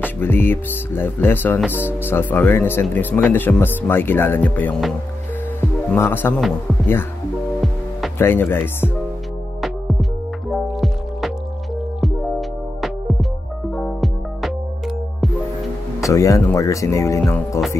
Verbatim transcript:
beliefs, life lessons, self-awareness, and dreams. Maganda siya, mas makikilala nyo pa yung mga kasama mo. Yeah. Try nyo guys. So yan, umorder si Nayuli ng coffee.